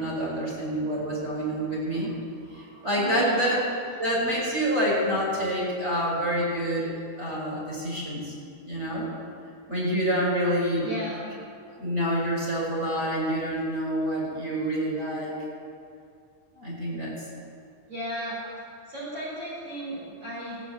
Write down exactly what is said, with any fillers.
Not the person knew what was going on with me. Like that that that makes you like not take uh, very good uh, decisions, you know, when you don't really Yeah. know yourself a lot and you don't know what you really like. I think that's. Yeah. Sometimes I think I